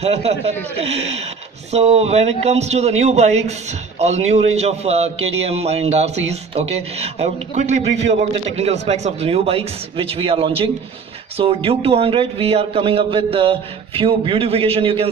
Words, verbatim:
So when it comes to the new bikes, all new range of uh, K D M and R Cs, okay, I would quickly brief you about the technical specs of the new bikes which we are launching. So Duke two hundred, we are coming up with a few beautification, you can